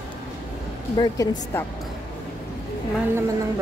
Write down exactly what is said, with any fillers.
Birkenstock. Mahal naman ng